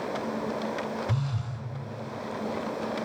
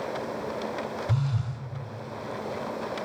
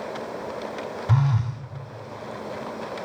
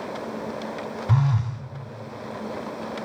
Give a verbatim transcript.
(no speech)